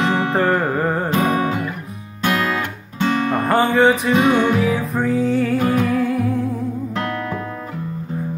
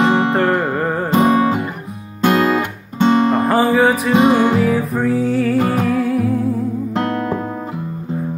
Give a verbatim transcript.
and thirst, a hunger to be free.